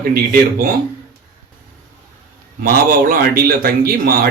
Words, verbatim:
கிண்டிக்கிட்டே இருப்போம். மாவாவெல்லாம் அடியில் தங்கி மா